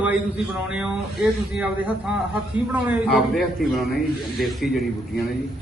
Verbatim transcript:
ਦਵਾਈ ਤੁਸੀਂ ਬਣਾਉਣੇ ਹੋ ਇਹ ਤੁਸੀਂ ਆਪਦੇ ਹੱਥਾਂ ਹੱਥੀਂ ਬਣਾਉਣੇ ਹੋ? ਆਪਦੇ ਹੱਥੀਂ ਬਣਾਉਣੇ ਜੀ, ਦੇਸੀ ਜੜੀ ਬੂਟੀਆਂ ਨੇ ਜੀ।